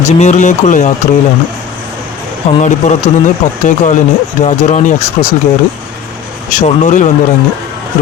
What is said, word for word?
അജ്മീറിലേക്കുള്ള യാത്രയിലാണ്. അങ്ങാടിപ്പുറത്ത് നിന്ന് പത്തേകാലിന് രാജറാണി എക്സ്പ്രസ്സിൽ കയറി ഷൊർണൂരിൽ വന്നിറങ്ങി.